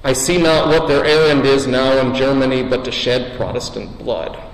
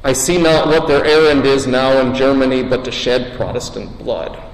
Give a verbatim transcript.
I see not what their errand is now in Germany but to shed Protestant blood.